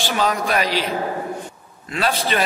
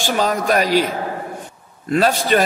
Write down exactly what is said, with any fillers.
मांगता है ये नफ्स जो है